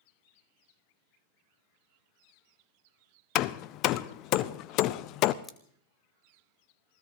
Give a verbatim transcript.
(no speech)